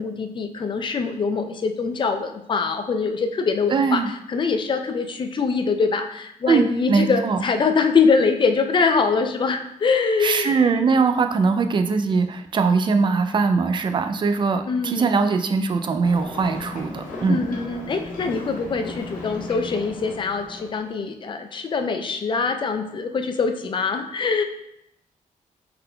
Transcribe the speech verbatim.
目的地可能是有某一些宗教文化啊，或者有一些特别的文化，可能也是要特别去注意的，对吧？万一这个踩到当地的雷点就不太好了，是吧？是，那样的话可能会给自己找一些麻烦嘛，是吧？所以说提前了解清楚总没有坏处的。嗯嗯嗯。哎，那你会不会去主动搜寻一些想要去当地呃吃的美食啊，这样子会去搜集吗？